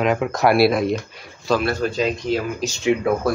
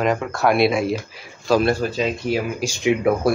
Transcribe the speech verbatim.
यहाँ पर खा नहीं रही है, तो हमने सोचा है कि हम स्ट्रीट डॉग को